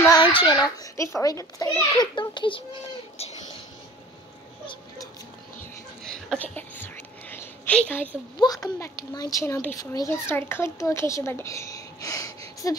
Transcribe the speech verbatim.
my channel. Before we get started, click the notification. Okay, guys, sorry. Hey guys, welcome back to my channel. Before we get started, click the location button. Subscribe.